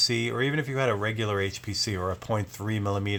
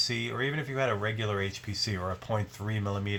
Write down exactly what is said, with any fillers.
C, or even if you had a regular H P C or a point three millimeter